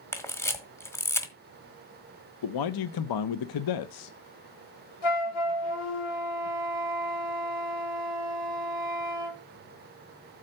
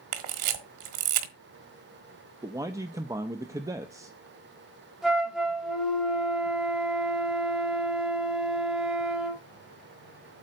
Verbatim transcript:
But why do you combine with the cadets?